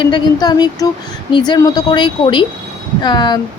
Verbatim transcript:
এটা কিন্তু আমি একটু নিজের মতো করেই করি।